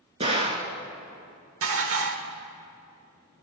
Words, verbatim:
(no speech)